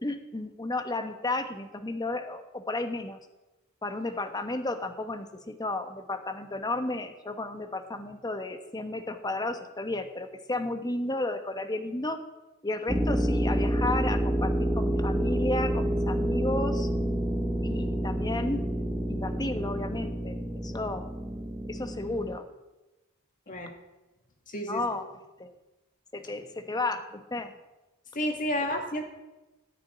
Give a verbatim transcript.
uno, la mitad, quinientos mil dólares o por ahí menos. Para un departamento tampoco necesito un departamento enorme, yo con un departamento de cien metros cuadrados estoy bien, pero que sea muy lindo, lo decoraría lindo, y el resto sí, a viajar, a compartir con mi familia, con mis amigos, y también invertirlo, obviamente, eso, eso seguro. Bueno, sí, sí, no, sí. Te, se, te, se te va, ¿viste? Sí, sí, además